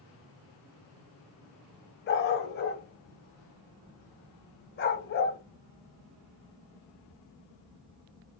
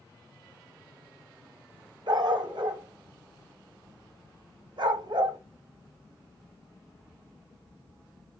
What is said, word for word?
(no speech)